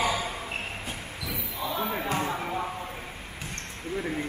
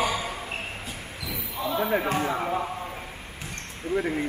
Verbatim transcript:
Không có này cũng được. Tôi quyết định